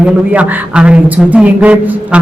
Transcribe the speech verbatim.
அவரை துதியுங்கள்.